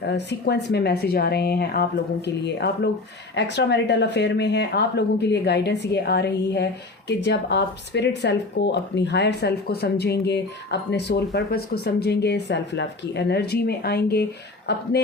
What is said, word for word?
Sequence uh, में message आ रहे हैं आप लोगों के लिए। आप लोग एक्स्ट्रा मैरिटल अफेयर में हैं, आप लोगों के लिए गाइडेंस ये आ रही है कि जब आप स्पिरिट सेल्फ को, अपनी हायर सेल्फ को समझेंगे, अपने सोल पर्पस को समझेंगे, सेल्फ लव की एनर्जी में आएंगे, अपने